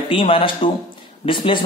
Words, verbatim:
t minus two. Displacement